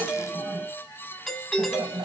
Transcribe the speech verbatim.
(no speech)